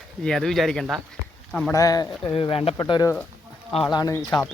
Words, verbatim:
അത് വിചാരിക്കണ്ട, നമ്മുടെ വേണ്ടപ്പെട്ട ഒരു ആളാണ് ഷാപ്പ്